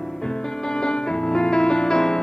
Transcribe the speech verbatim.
(no speech)